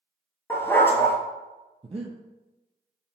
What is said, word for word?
(no speech)